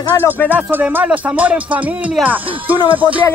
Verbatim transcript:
Regalo, pedazo de malos, amor en familia. Tú no me podrías